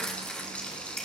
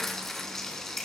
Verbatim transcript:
(no speech)